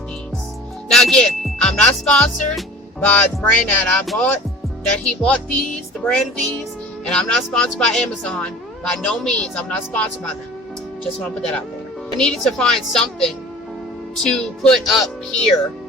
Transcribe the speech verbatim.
these. Now again, I'm not sponsored by the brand that I bought, that he bought these, the brand of these, and I'm not sponsored by Amazon. By no means, I'm not sponsored by them. Just want to put that out there. I needed to find something to put up here